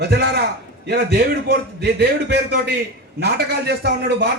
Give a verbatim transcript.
ప్రజలారా ఇలా దేవుడి దేవుడి పేరుతోటి నాటకాలు చేస్తా ఉన్నాడు.